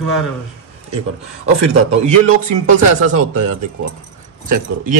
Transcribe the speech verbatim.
बार एक और और फिर बताता हूँ, ये लोग सिंपल सा ऐसा सा होता है यार, देखो आप चेक करो, ये